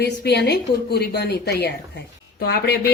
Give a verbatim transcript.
Crispy અને કુરકુરી બની તૈયાર થાય. તો આપણે બે